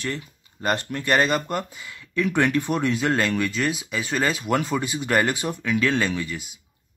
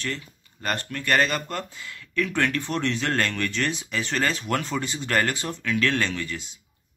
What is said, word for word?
Last में क्या रहेगा आपका, in twenty four regional languages as well as one forty six dialects of Indian languages.